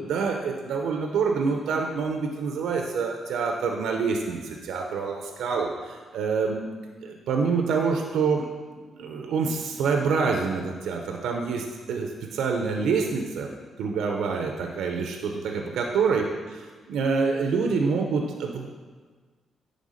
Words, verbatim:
Да, это довольно дорого, но там, но он ведь и называется «Театр на лестнице», «Театр alla Scala». Э, помимо того, что он своеобразен, этот театр, там есть специальная лестница, круговая такая или что-то такое, по которой э, люди могут